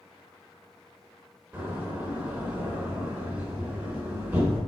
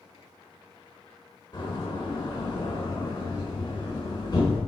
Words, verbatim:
(no speech)